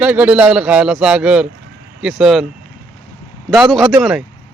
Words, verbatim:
काय गडी लागलं खायला? सागर, किसन, दादू खाते का नाही?